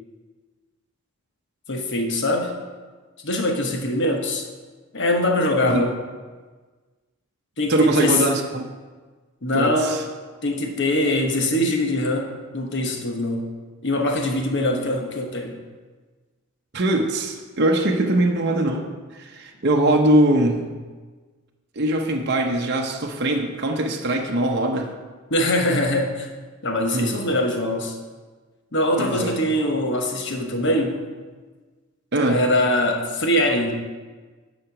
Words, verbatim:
foi feito, sabe? Deixa eu ver aqui os requerimentos. É, não dá pra jogar. Tem que Você não ter consegue rodar as. dezesseis. Não, Putz. tem que ter dezesseis gigas de RAM. Não tem isso tudo, não. E uma placa de vídeo melhor do que a que eu tenho. Putz. Eu acho que aqui também não roda, não. Eu rodo Age of Empires já sofrendo. Counter-Strike mal roda. Não, mas esses são os melhores jogos. Não, outra Pois coisa que eu é. tenho assistido também Ah, era Free Eden.